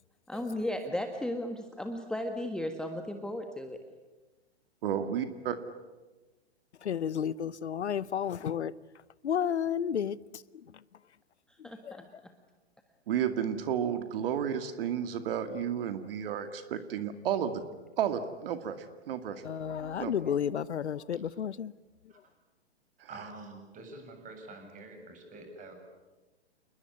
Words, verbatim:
Um, yeah, that too. I'm just, I'm just glad to be here, so I'm looking forward to it. Well, we are. It is lethal, so I ain't falling for it one bit. We have been told glorious things about you, and we are expecting all of them. All of them. No pressure. No pressure. Uh, I no do pressure. believe I've heard her spit before, sir. Um, this is my first time hearing her spit. I